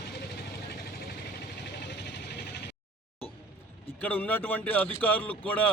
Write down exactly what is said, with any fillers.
ఇక్కడ ఉన్నటువంటి అధికారులు కూడా